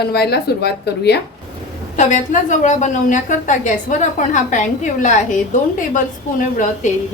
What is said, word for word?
बनवायला सुरुवात करूया। तव्यातला जवळा बनवण्याकरता गॅसवर आपण हा पॅन ठेवला आहे। दोन टेबलस्पून एवढं तेल